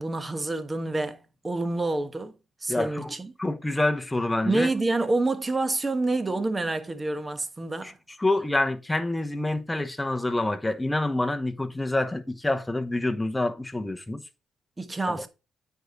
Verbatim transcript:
buna hazırdın ve olumlu oldu Ya senin çok için? çok güzel bir soru bence. Neydi yani, o motivasyon neydi, onu merak ediyorum aslında. Şu yani kendinizi mental açıdan hazırlamak. Ya inanın bana nikotini zaten iki haftada vücudunuzdan atmış oluyorsunuz. İki hafta.